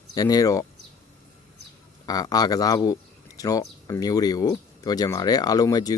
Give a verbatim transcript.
ယနေ့တော့အာအားကစားဖို့ကျွန်တော်အမျိုးတွေကိုပြောချင်ပါတယ်အားလုံးပဲ